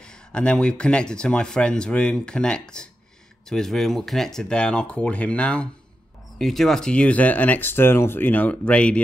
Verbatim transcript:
And then we've connected to my friend's room, connect to his room. We're connected there and I'll call him now. You do have to use a, an external, you know, radio.